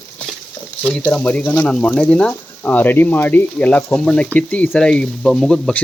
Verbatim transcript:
so ಈ ಥರ ಮರಿಗಳನ್ನ ನಾನು ಮೊನ್ನೆ ದಿನ ರೆಡಿ ಮಾಡಿ ಎಲ್ಲ ಕೊಂಬನ್ನು ಕಿತ್ತಿ ಈ ಥರ ಈ ಬ ಮುಗಿದ ಭಕ್ಷಿ